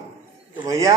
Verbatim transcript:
तो भैया